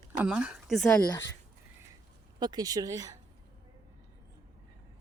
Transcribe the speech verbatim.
Ama güzeller. Bakın şuraya.